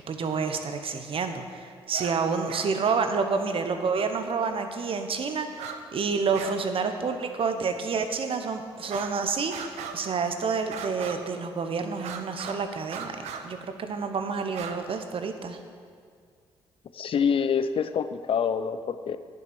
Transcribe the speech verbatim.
pues yo voy a estar exigiendo. Si, aún, si roban, lo, mire, los gobiernos roban aquí en China y los funcionarios públicos de aquí a China son, son así. O sea, esto de, de, de los gobiernos es una sola cadena. Yo creo que no nos vamos a liberar de esto ahorita. Sí, es que es complicado, ¿no? Porque